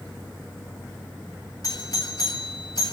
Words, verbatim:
(no speech)